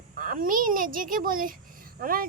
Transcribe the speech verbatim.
আমি নিজেকে বলে আমার